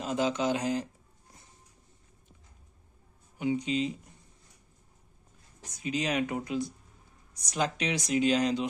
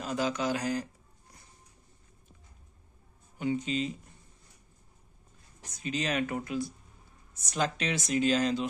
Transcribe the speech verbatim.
अदाकार हैं उनकी सीढ़ियाँ हैं, टोटल सिलेक्टेड सीढ़ियाँ हैं दोस्तों।